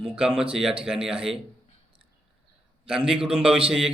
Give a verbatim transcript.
मुक्कामच या ठिकाणी आहे. गांधी कुटुंबाविषयी एक